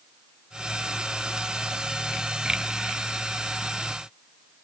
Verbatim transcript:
(no speech)